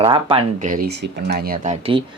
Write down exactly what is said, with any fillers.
harapan dari si penanya tadi